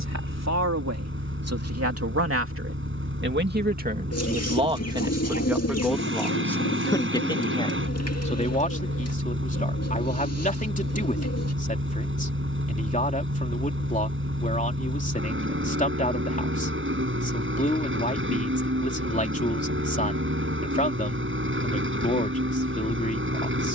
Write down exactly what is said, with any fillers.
hat far away so that he had to run after it. And when he returned, he had long finished putting up for golden locks. He couldn't get any more. So they watched the geese till it was dark. "I will have nothing to do with it," said Fritz. And he got up from the wooden block whereon he was sitting and stumped out of the house. Some blue and white beads that glistened like jewels in the sun, and from them hung a gorgeous filigree cross.